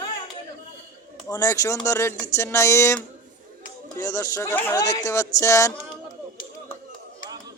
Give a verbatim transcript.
অনেক সুন্দর রেড দিচ্ছেন নাইম। প্রিয় দর্শক আপনারা দেখতে পাচ্ছেন